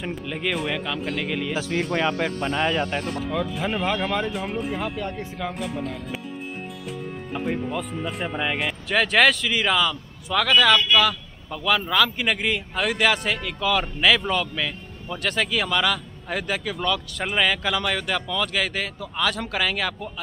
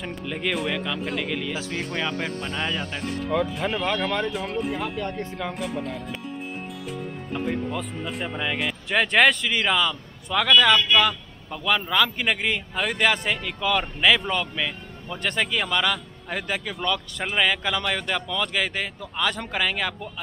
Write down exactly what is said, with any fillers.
लगे हुए हैं काम करने के लिए, तस्वीर को यहाँ पर बनाया जाता है। तो और धन्य भाग हमारे जो हम लोग यहाँ पे आके श्री राम का बना रहे हैं। यहाँ पे बहुत सुंदर से बनाए गए। जय जय श्री राम। स्वागत है आपका भगवान राम की नगरी अयोध्या से एक और नए ब्लॉग में। और जैसा कि हमारा अयोध्या के ब्लॉग चल रहे हैं, कल हम अयोध्या पहुँच गए थे, तो आज हम कराएंगे आपको